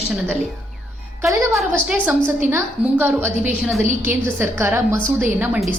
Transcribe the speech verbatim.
ಅಧಿವೇಶನದಲ್ಲಿ ಕಳೆದ ವಾರವಷ್ಟೇ ಸಂಸತ್ತಿನ ಮುಂಗಾರು ಅಧಿವೇಶನದಲ್ಲಿ ಕೇಂದ್ರ ಸರ್ಕಾರ ಮಸೂದೆಯನ್ನ ಮಂಡಿಸಿದೆ.